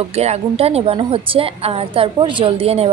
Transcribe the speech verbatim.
যজ্ঞের আগুনটা নেবানো হচ্ছে আর তারপর জল দিয়ে নেবা